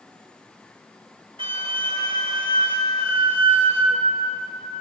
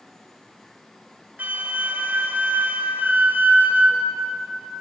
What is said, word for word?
(no speech)